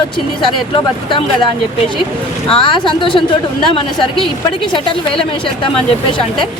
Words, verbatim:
వచ్చింది సరే ఎట్లో బతుకుతాం కదా అని చెప్పేసి ఆ సంతోషంతో ఉందామనేసరికి ఇప్పటికీ షట్టర్లు వేలం వేసేస్తామని చెప్పేసి అంటే